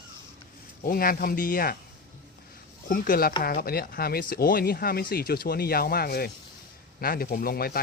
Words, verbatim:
โอ้งานทำดีอ่ะคุ้มเกินราคาครับอันนี้ห้าเมตรโอ้อันนี้ห้าเมตรสี่ชัวร์ๆนี่ยาวมากเลยนะเดี๋ยวผมลงไว้ใต้